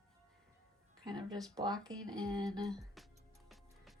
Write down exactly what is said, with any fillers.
kind of just blocking in